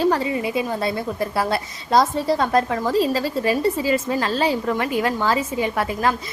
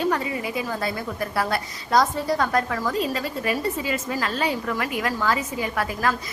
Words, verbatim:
மாதிரி நினைத்தேன் வந்தாலுமே கொடுத்துருக்காங்க. லாஸ்ட் வீக்கை கம்பேர் பண்ணும்போது இந்த வீக் ரெண்டு சீரியல்ஸுமே நல்ல இம்ப்ரூவ்மெண்ட். ஈவன் மாரி சீரியல் பார்த்தீங்கன்னா